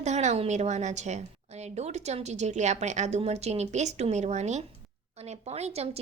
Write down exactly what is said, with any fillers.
ધાણા ઉમેરવાના છે અને દોઢ ચમચી જેટલી આપણે આદુ મરચીની પેસ્ટ ઉમેરવાની અને પોણી ચમચી